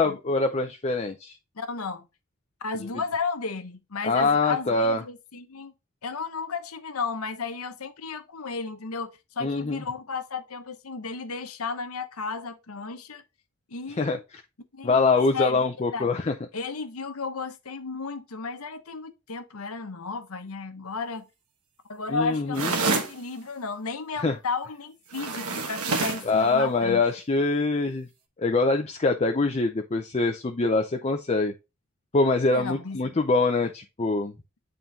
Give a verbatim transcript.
Ou era planta diferente? Não, não. As duas eram dele, mas Ah, às, às tá. vezes, assim, eu não, nunca tive, não, mas aí eu sempre ia com ele, entendeu? Só que Uhum. virou um passatempo, assim, dele deixar na minha casa a prancha e, Vai e lá, usa lá sério, de um pouco lá. verdade. Ele viu que eu gostei muito, mas aí tem muito tempo, eu era nova, e agora, agora eu acho que eu não Uhum. tenho equilíbrio, não, nem mental e nem físico pra ficar em cima de Ah, uma mas eu prancha. acho que é igual andar de bicicleta, pega o jeito, depois você subir lá, você consegue. Pô, mas É, era não, muito, isso. muito bom, né? Tipo.